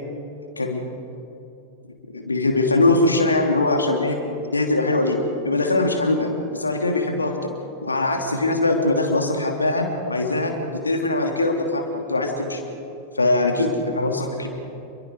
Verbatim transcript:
كان بيخلوه يخش هناك هو عشان ايه؟ يهتم بالرجل. المداخله مش مهمه بس انا كده بيحبها اكتر. مع عكس في ناس بقى المداخله اصلا حباها وعايزاها تقدر بعد كده تبقى عايزه تمشي. فاكيد انا بنصح كده.